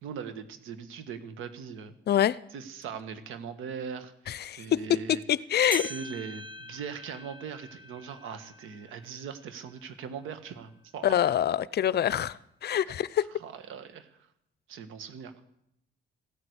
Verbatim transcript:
Nous, on avait des petites habitudes avec mon papy, heu, Ouais. tu sais, ça ramenait le camembert, et tu sais, les bières camembert, les trucs dans le genre. Ah, c'était à dix heures, c'était le sandwich au camembert, tu vois? Oh! Ah, quelle horreur! Aïe, aïe, c'est des bons souvenirs.